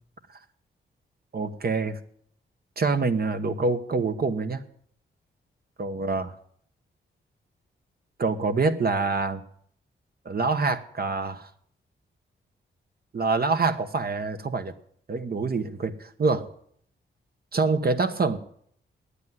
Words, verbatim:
Ok, cho mình à, đố câu câu cuối cùng đấy nhé. Cậu à, cậu có biết là lão hạc à, là lão hạc có phải không phải nhỉ? Đấy, đố gì thì quên. Ừ, rồi. Trong cái tác phẩm